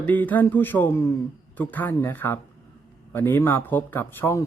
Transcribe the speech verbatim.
สวัสดีท่านผู้ชมทุกท่านนะครับวันนี้มาพบกับช่อง